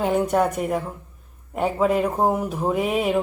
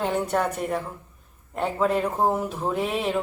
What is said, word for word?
হেলেঞ্চা আছে, দেখো একবার এরকম ধরে এরকম